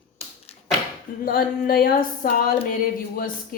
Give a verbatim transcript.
नया साल मेरे व्यूअर्स के